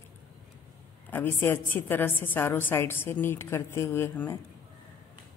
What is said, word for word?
अब इसे अच्छी तरह से चारों साइड से नीट करते हुए हमें